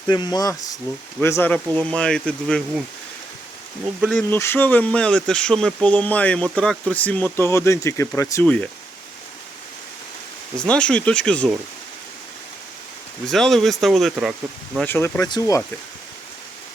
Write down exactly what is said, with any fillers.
Це масло. Ви зараз поламаєте двигун. Ну, блін, ну що ви мелите, що ми поламаємо? Трактор сім мотогодин тільки працює. З нашої точки зору. Взяли, виставили трактор, почали працювати.